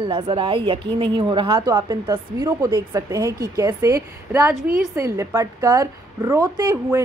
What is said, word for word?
नजर आए। यकीन नहीं हो रहा तो आप इन तस्वीरों को देख सकते हैं कि कैसे राजवीर से लिपटकर रोते हुए